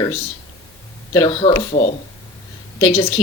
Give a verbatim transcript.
that are hurtful. They just keep